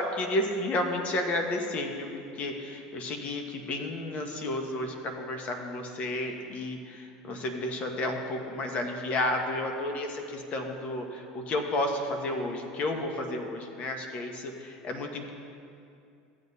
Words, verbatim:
queria assim, realmente te agradecer, viu? Porque eu cheguei aqui bem ansioso hoje para conversar com você e você me deixou até um pouco mais aliviado. Eu adorei essa questão do o que eu posso fazer hoje, o que eu vou fazer hoje, né? Acho que é isso, é muito